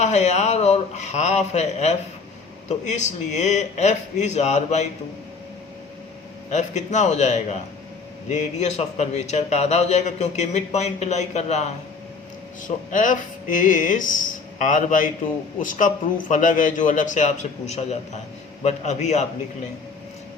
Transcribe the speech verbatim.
है यार और हाफ है एफ, तो इसलिए F is R by two. F कितना हो जाएगा, रेडियस ऑफ कर्वेचर का आधा हो जाएगा क्योंकि मिड पॉइंट पे लाई कर रहा है। सो F is R by two. उसका प्रूफ अलग है जो अलग से आपसे पूछा जाता है, बट अभी आप लिख लें